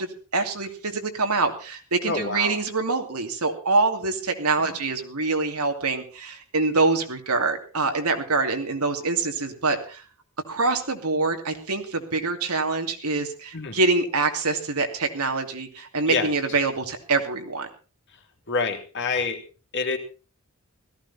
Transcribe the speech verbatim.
to actually physically come out. They can Oh, do wow. readings remotely. So all of this technology is really helping in those regard, uh, in that regard, in, in those instances. But across the board, I think the bigger challenge is Mhm. getting access to that technology and making it Yes. available to everyone. Right. I it it